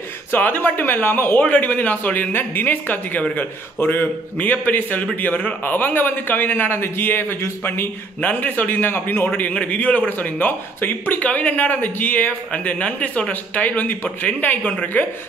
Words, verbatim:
So அது மட்டும் இல்லாமல் ஆல்ரெடி வந்து நான் சொல்லியிருந்தேன், தினேஷ் கார்த்திக் அவர்கள் ஒரு மிகப்பெரிய செலிபிரிட்டி அவர்கள், அவங்க வந்து கவிஞனாட அந்த ஜிஏஎஃப் யூஸ் பண்ணி நன்றி சொல்லியிருந்தாங்க அப்படின்னு ஆல்ரெடி எங்களோட வீடியோவில் கூட சொல்லியிருந்தோம். ஸோ இப்படி கவிஞனாட அந்த ஜிஏஎஃப் அந்த நன்றி சொல்கிற ஸ்டைல் வந்து இப்போ ட்ரெண்ட் ஆகிக்கொண்டிருக்கு.